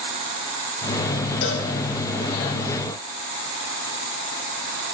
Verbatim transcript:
(no speech)